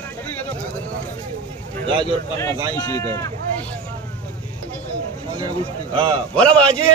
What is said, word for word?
गाजर पन्नास ऐंशी हा बोला भाजी